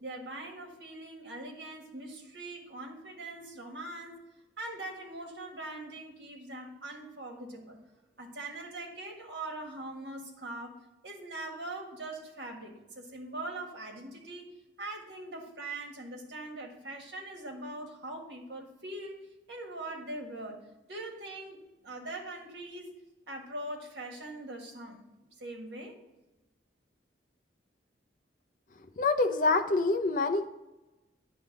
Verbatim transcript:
They are buying a feeling, elegance, mystery, confidence, romance, and that emotional branding keeps them unforgettable. A Channel jacket or a Hermes scarf is never just fabric, it's a symbol of identity. I think the French understand that fashion is about how people feel in what they wear. Do you think other countries approach fashion the some- same way? Not exactly. Many